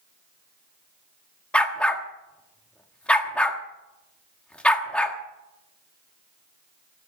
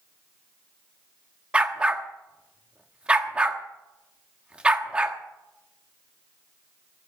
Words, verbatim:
(no speech)